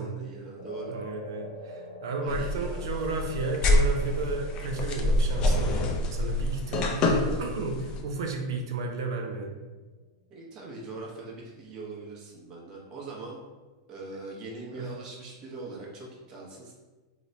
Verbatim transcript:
Doğru. Ee, abi baktım coğrafya, coğrafyada kaçırıyorum şansım var. Sana bir ihtimal, ufacık bir ihtimal bile vermiyorum. E, tabii coğrafyada bir tık iyi olabilirsin benden. O zaman e, yenilmeye alışmış biri olarak çok iddialısın.